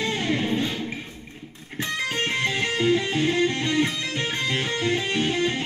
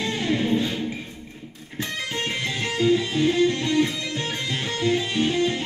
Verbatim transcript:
(no speech)